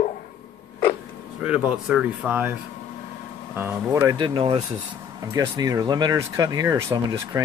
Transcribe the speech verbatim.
It's right about thirty-five. Uh, but what I did notice is, I'm guessing either a limiter's cut here or someone just cranked